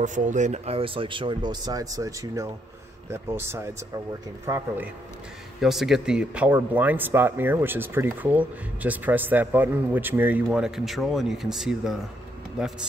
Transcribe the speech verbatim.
fold in. I always like showing both sides so that you know that both sides are working properly. You also get the power blind spot mirror, which is pretty cool. Just press that button, which mirror you want to control, and you can see the left